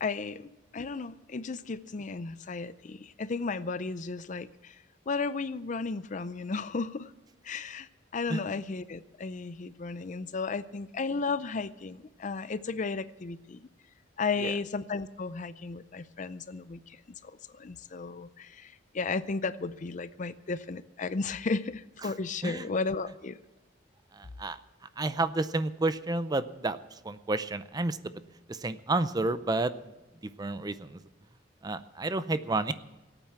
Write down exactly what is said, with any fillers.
I I don't know. It just gives me anxiety. I think my body is just like, what are we running from? You know. I don't know. I hate it. I hate running, and so I think I love hiking. Uh, it's a great activity. I Yeah. sometimes go hiking with my friends on the weekends also, and so yeah, I think that would be like my definite answer for sure. What about you? I, I have the same question, but that's one question. I'm stupid. The same answer, but different reasons. Uh, I don't hate running.